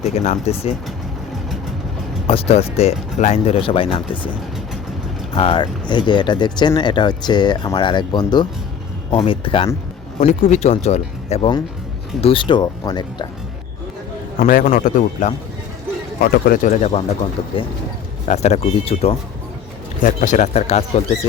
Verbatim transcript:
থেকে নামতেছি, আস্তে আস্তে লাইন ধরে সবাই নামতেছি। আর এই যে এটা দেখছেন, এটা হচ্ছে আমার আরেক বন্ধু অমিত খান। উনি খুবই চঞ্চল এবং দুষ্ট অনেকটা। আমরা এখন অটোতে উঠলাম, অটো করে চলে যাব আমরা গন্তব্যে। রাস্তাটা খুবই ছোটো, এক পাশে রাস্তার কাজ চলতেছে।